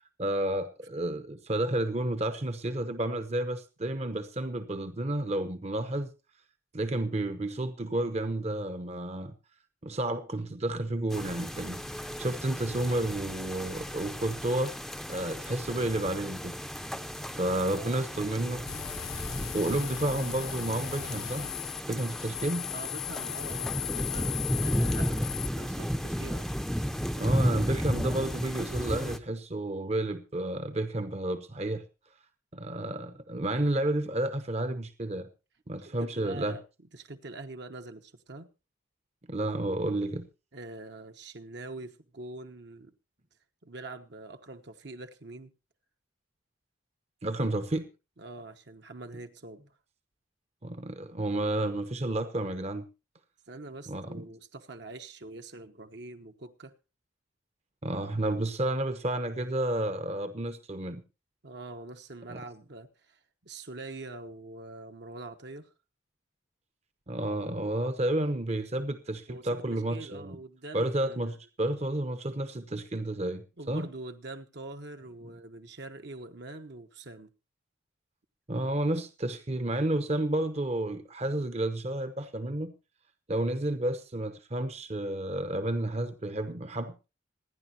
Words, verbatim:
آه، آه، فدخلت جول متعرفش نفسيتها هتبقى عاملة ازاي، بس دايما بسام بيبقى ضدنا لو ملاحظ. لكن بي- بيصد جوال جامدة، ما صعب كنت تدخل فيه جول يعني. كان شفت انت سومر و- وكورتوا، آه، تحسه بيقلب عليهم كده، فربنا يستر منه. وقلوب دفاعهم برضه معاهم بيكهام، صح؟ بيكهام في التشكيل. اه بيكهام اساسي وفي حارس مرمى كمان. اه بيكهام ده برضه بيجي قصاد الأهلي تحسه بيقلب، آه، بيكهام بهرب صحيح. آه، مع إن اللعيبة دي في أدائها في العادي مش كده، ما تفهمش. تشكيلة لا تشكيلة الأهلي بقى نزلت شفتها. لا، قول لي كده. آه الشناوي في الجون، بيلعب أكرم توفيق باك يمين. أكرم توفيق. اه عشان محمد هاني اتصاب. هو ما ما فيش إلا أكرم يا جدعان. استنى بس، ما- ومصطفى العش وياسر إبراهيم وكوكا. آه، احنا بالسنة أنا بدفعنا كده، آه، بنستر منه. اه ونص الملعب السولية ومروان عطية. اه هو تقريبا بيثبت التشكيل بتاع وساب كل التشكيل، ماتش اه يعني. بقاله قدام تلات ماتشات بقاله تلات ماتشات نفس التشكيل ده تقريبا، صح؟ وبرضه قدام طاهر وبن شرقي وإمام وأسامة. اه هو نفس التشكيل، مع إنه وسام برضه حاسس جراديشار هيبقى أحلى منه لو نزل. بس ما تفهمش، آه، عماد النحاس بيحب حب